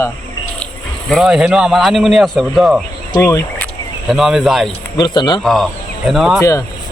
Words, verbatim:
ধরো হেন আমার আনিমুনি আছে বুঝছো কই হেন আমি যাই বুঝছ না হ্যাঁ হেন